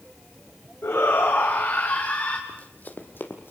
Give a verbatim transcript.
(no speech)